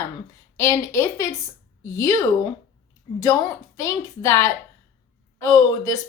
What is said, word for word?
Um, and if it's you, don't think that, oh, this